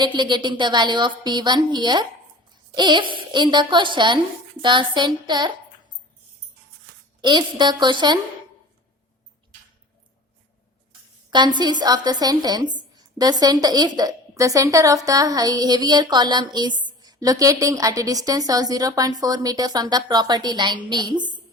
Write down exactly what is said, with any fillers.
Directly getting the value of P one here. If in the question the center, if the question consists of the sentence, the center, if the, the center of the heavier column is locating at a distance of zero point four meter from the property line, means